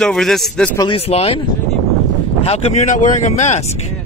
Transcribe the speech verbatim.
Over this this police line? How come you're not wearing a mask?